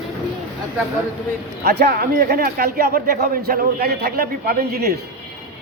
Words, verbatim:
আচ্ছা আমি এখানে কালকে আবার দেখা হবে ইনশাআল্লাহ। ওর কাছে থাকলে আপনি পাবেন জিনিস।